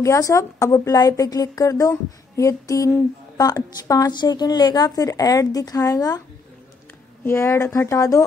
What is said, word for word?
गया सब। अब अप्लाई पे क्लिक कर दो। ये तीन पाँच पाँच सेकंड लेगा, फिर ऐड दिखाएगा। ये ऐड हटा दो।